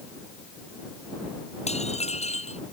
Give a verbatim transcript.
(no speech)